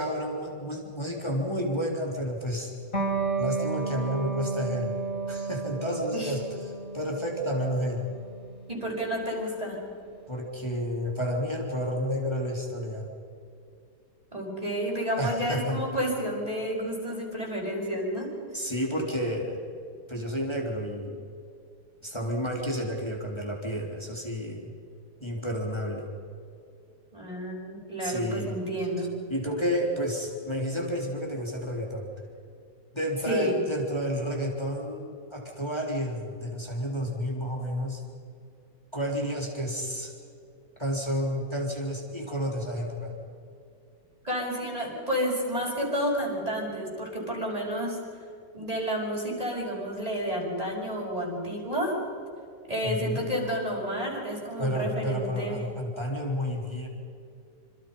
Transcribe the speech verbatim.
música muy buena, pero pues lástima que a mí no me gusta él. Todas las músicas perfecta menos él. ¿Y por qué no te gusta? Porque para mí el peor negro de la historia. Ok, digamos ya es como cuestión de gustos y preferencias, ¿no? Sí, porque pues yo soy negro y está muy mal que se haya querido cambiar la piel, eso sí, imperdonable. Ah, claro, pues Sí. entiendo. Y tú que, pues, me dijiste al principio que te gusta el reggaetón. Dentro del, Sí. dentro del reggaetón actual y el de los años dos mil más o menos, ¿cuál dirías que es canción, canciones íconos de esa época? Canciones, pues más que todo cantantes, porque por lo menos de la música, digámosle, de antaño o antigua, eh, siento Ujú. que Don Omar es como un Pero, pero, pero an- referente. antaño es muy bien.